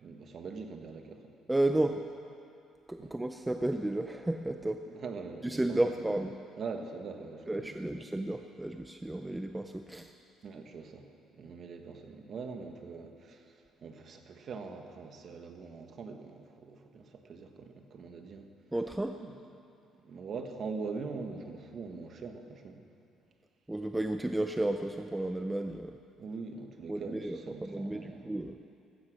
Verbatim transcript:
Bah, c'est en Belgique, on dirait la carte. Euh, non. Co- comment ça s'appelle déjà? Attends. Ah, bah, Düsseldorf, pardon. ah, c'est ça, ouais, Ouais, je suis allé à Düsseldorf. Là, je me suis emmêlé les pinceaux. je, ouais, je vois ça. On met les pinceaux. Ouais, non, mais on peut, euh, on peut, ça peut le faire, hein. Après, on va se serrer la boue en rentrant, mais bon, faut, faut bien se faire plaisir, comme, comme on a dit, hein. En train? Ouais, train ou avion, je m'en fous, on est moins cher, hein, franchement. On ne doit pas coûter bien cher, de toute façon, pour aller en Allemagne. euh, Oui, dans tous les Mois de cas, mai, que ce euh, soit enfin, mois de mai, train. du coup. euh,